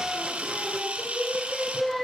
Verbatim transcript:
(no speech)